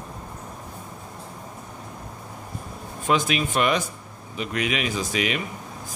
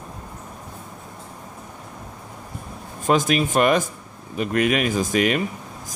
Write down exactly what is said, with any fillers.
First thing first, the gradient is the same.